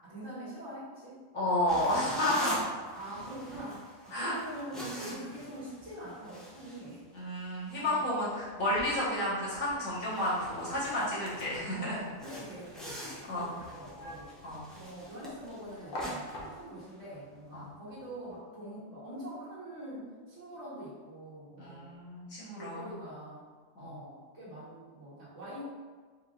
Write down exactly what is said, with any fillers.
아, 등산을 싫어해 혹시? 어. 아, 그렇구나. 그게 좀 쉽지가 않고. 음, 희망봉은 멀리서 그냥 그 산 전경만 보고 사진만 찍을게. 어. 어. 곳인데, 아, 거기도 동, 엄청 큰 식물원도 있고, 음, 식물원. 어, 꽤 많고, 뭐, 그냥 와인